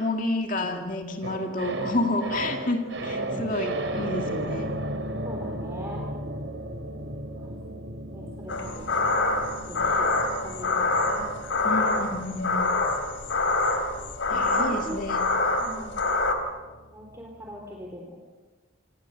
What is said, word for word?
もぎがね、決まると、もうすごいいいですよね。そうだね。ね、それもちょっとうんうんうん。いいですね。カラオケででも